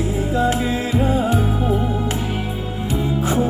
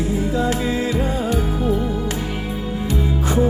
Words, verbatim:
생각을 하고